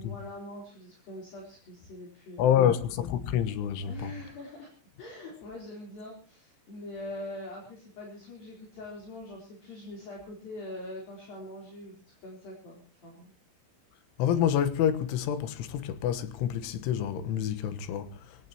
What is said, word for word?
Ou à la menthe ou des trucs comme ça parce que c'est plus. Oh ouais, je trouve ça trop cringe, ouais, j'entends. Moi j'aime bien. Mais euh, après, c'est pas des sons que j'écoute sérieusement. Genre, c'est plus je mets ça à côté euh, quand je suis à manger ou des trucs comme ça, quoi. Enfin, En fait, moi, j'arrive plus à écouter ça parce que je trouve qu'il n'y a pas assez de complexité, genre, musicale, tu vois.